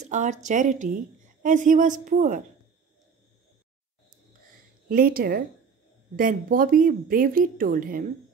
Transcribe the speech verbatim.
our charity as he was poor. Later, then Bobby bravely told him